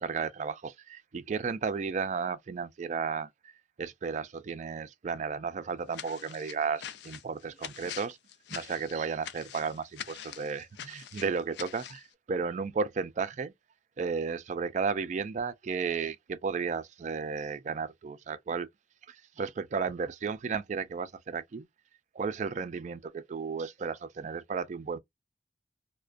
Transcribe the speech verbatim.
carga de trabajo. ¿Y qué rentabilidad financiera esperas o tienes planeada? No hace falta tampoco que me digas importes concretos, no sea que te vayan a hacer pagar más impuestos de, de lo que toca, pero en un porcentaje eh, sobre cada vivienda, ¿qué, qué podrías eh, ganar tú? O sea, ¿cuál, respecto a la inversión financiera que vas a hacer aquí, cuál es el rendimiento que tú esperas obtener? ¿Es para ti un buen